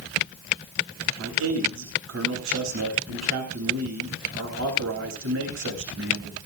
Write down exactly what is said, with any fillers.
My aides, Colonel Chestnut and Captain Lee, are authorized to make such demand